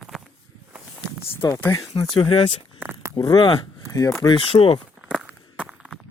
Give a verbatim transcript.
стати на цю грязь. Ура! Я прийшов!